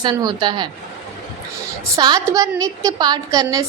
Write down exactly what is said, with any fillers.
होता है। सात बार नित्य पाठ करने